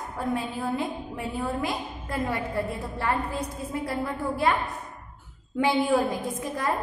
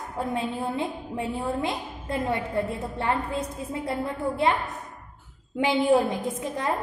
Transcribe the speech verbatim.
और मैन्योर ने मैन्योर में कन्वर्ट कर दिया। तो प्लांट वेस्ट किस में कन्वर्ट हो गया? मैन्योर में। किसके कारण?